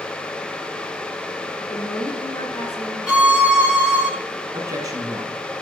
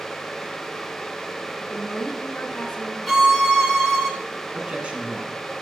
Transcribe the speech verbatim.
Good morning, Perception one.